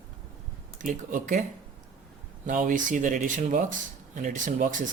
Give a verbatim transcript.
Click OK. Now we see the addition box, and addition box is